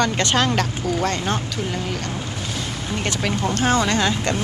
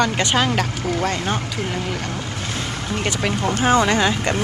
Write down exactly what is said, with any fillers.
ตอนกระช่างดักปูไว้เนาะทุนเหลืองๆอันนี้ก็จะเป็นของเฮ้านะคะกับ